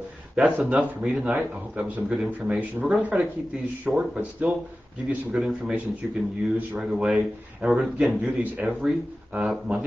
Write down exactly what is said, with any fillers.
That's enough for me tonight. I hope that was some good information. We're going to try to keep these short, but still give you some good information that you can use right away. And we're going to, again, do these every uh, Monday.